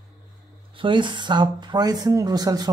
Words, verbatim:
So, is surprising results from